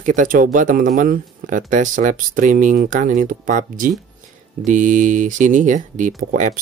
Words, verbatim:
Kita coba teman-teman tes live streaming kan ini untuk P U B G di sini ya, di Poco F